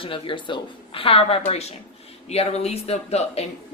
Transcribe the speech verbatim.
of yourself, higher vibration. You got to release the, the and